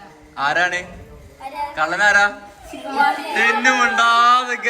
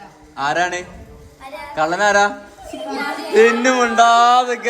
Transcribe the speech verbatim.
ആരാണ് കള്ളനാരാ? എന്നും ഉണ്ടാതെ